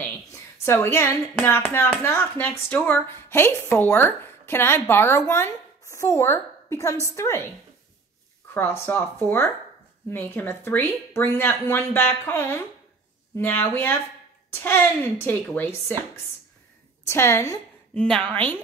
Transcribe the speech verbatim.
So again, knock, knock, knock, next door. Hey, four, can I borrow one? Four becomes three. Cross off four, make him a three, bring that one back home. Now we have ten, take away six. ten, nine,